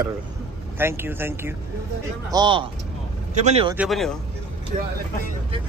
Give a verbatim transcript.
thank you thank you अँ त्यो पनि हो त्यो पनि हो